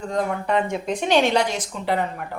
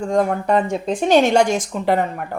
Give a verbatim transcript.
వంట అని చెప్పేసి నేను ఇలా చేసుకుంటాను అనమాట.